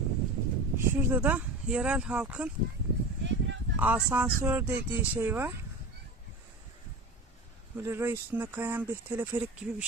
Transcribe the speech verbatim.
Şurada da yerel halkın asansör dediği şey var. Böyle ray üstünde kayan bir teleferik gibi bir şey.